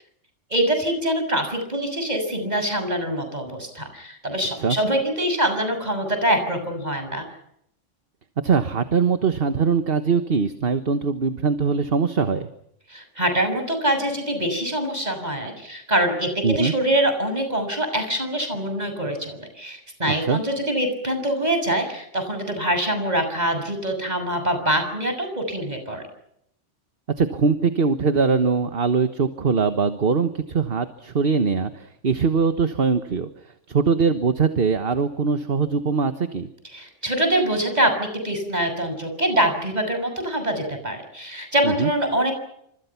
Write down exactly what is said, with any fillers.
এটা ঠিক যেন ট্রাফিক পুলিশ এসে সিগন্যাল সামলানোর মতো অবস্থা। তবে সব আচ্ছা। সময় কিন্তু এই সামলানোর ক্ষমতাটা একরকম হয় না। আচ্ছা, হাঁটার মতো সাধারণ কাজেও কি স্নায়ুতন্ত্র বিভ্রান্ত হলে সমস্যা হয়? হাঁটার মতো কাজে যদি বেশি সমস্যা হয়, কারণ এতে হুম, কিন্তু হুম। শরীরের অনেক অংশ একসঙ্গে সমন্বয় করে চলে। আচ্ছা। স্নায়ুতন্ত্র যদি বিভ্রান্ত হয়ে যায়, তখন কিন্তু ভারসাম্য রাখা, দ্রুত থামা বা বাঁক নেওয়াটাও কঠিন হয়ে পড়ে। আচ্ছা, ঘুম থেকে উঠে দাঁড়ানো, আলোয় চোখ খোলা বা গরম কিছু হাত সরিয়ে নেয়া এসবেও তো স্বয়ংক্রিয়। ছোটদের বোঝাতে আরো কোনো সহজ উপমা আছে কি? ছোটদের বোঝাতে আপনি কিন্তু স্নায়ুতন্ত্রকে ডাক বিভাগের মতো ভাবা যেতে পারে। হুম, যেমন হুম। ধরুন অনেক